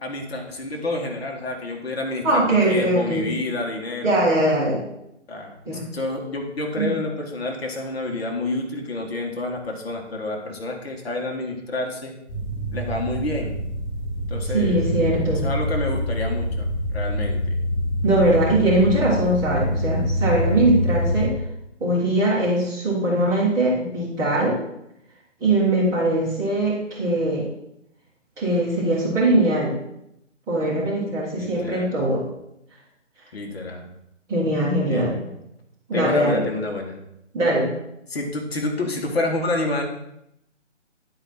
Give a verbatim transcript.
Administración de todo en general, o sea, que yo pudiera Ah, administrar mi okey, okey, tiempo, mi okey. vida, Ya, dinero. ya, ya, ya. O sea, Ya. eso yo yo creo en Ujú. lo personal que esa es una habilidad muy útil que no tienen todas las personas, pero las personas que saben administrarse les va muy bien. Sí, es Entonces, eso es cierto. algo que me gustaría mucho, realmente. No, ¿verdad? Y tienes mucha razón, ¿sabes? O sea, saber administrarse hoy día es supremamente vital y me parece que, que sería súper genial poder administrarse siempre en Literal, todo. literal. Genial, genial. Bien, tengo Dale, una buena, dale, tengo una buena. dale. Si tú si tú tú si tú fueras un animal